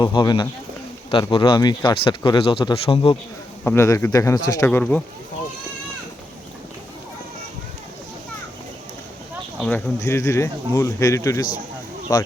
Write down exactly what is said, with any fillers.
হবে না, তারপরেও আমি কাটসাট করে যতটা সম্ভব আপনাদেরকে দেখানোর চেষ্টা করব। আমরা এখন ধীরে ধীরে মূল হেরিটেজ পার্ক